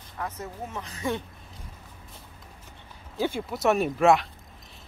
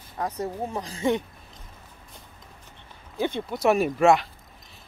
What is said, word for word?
as a woman, if you put on a bra,